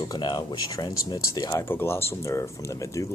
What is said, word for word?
canal, which transmits the hypoglossal nerve from the medulla